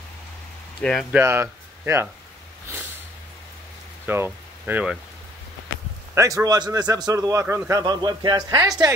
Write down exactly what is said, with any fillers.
And, uh, yeah. So, anyway. Thanks for watching this episode of the Walk Around the Compound webcast. Hashtag